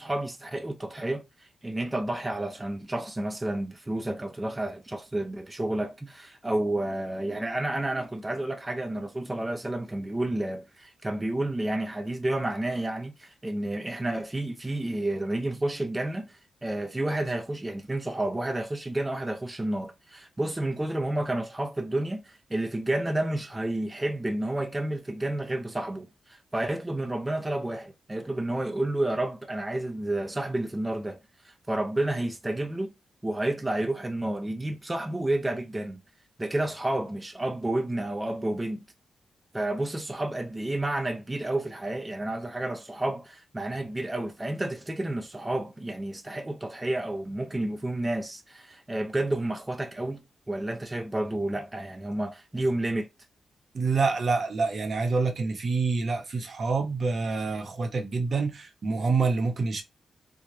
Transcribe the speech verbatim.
صحاب يستحقوا التضحية، إن أنت تضحي علشان شخص مثلًا بفلوسك، أو تضحي علشان شخص ب بشغلك، أو آه، يعني أنا أنا أنا كنت عايز أقول لك حاجة، إن الرسول صلى الله عليه وسلم كان بيقول كان بيقول يعني حديث بما معناه، يعني إن إحنا في في لما نيجي نخش الجنة، آه، في واحد هيخش، يعني اتنين صحاب، واحد هيخش الجنة وواحد هيخش النار. بص، من كتر ما هما كانوا صحاب في الدنيا، اللي في الجنة ده مش هيحب إن هو يكمل في الجنة غير بصاحبه. فهيطلب من ربنا طلب واحد، هيطلب ان هو يقول له: يا رب انا عايز صاحبي اللي في النار ده. فربنا هيستجيب له، وهيطلع يروح النار يجيب صاحبه ويرجع بيه الجنة. ده كده صحاب، مش اب وابن او اب وبنت. فبص الصحاب قد ايه معنى كبير قوي في الحياة. يعني انا عايز أقول حاجة، انا الصحاب معناها كبير قوي. فانت تفتكر ان الصحاب يعني يستحقوا التضحية، او ممكن يبقوا فيهم ناس آه، بجد هم اخواتك قوي، ولا انت شايف برضو لا، يعني هم ليهم ليميت؟ لا لا لا، يعني عايز اقول لك ان في لا في صحاب آه، اخواتك جدا، هم اللي ممكن